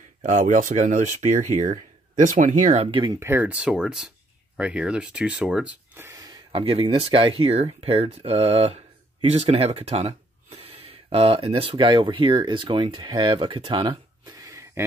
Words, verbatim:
Uh, we also got another spear here. This one here, I'm giving paired swords. Right here, there's two swords. I'm giving this guy here paired, uh, he's just going to have a katana. Uh, and this guy over here is going to have a katana.